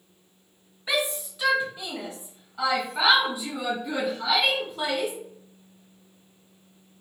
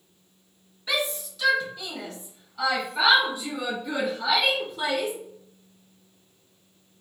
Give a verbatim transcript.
Mister Penis, I found you a good hiding place.